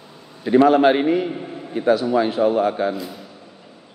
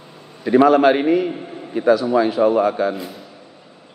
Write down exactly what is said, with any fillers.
Jadi malam hari ini kita semua insya Allah akan